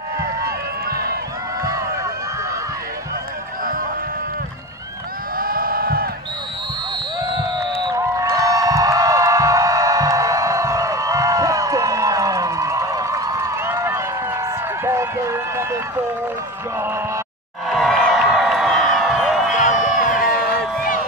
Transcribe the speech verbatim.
Number four, John.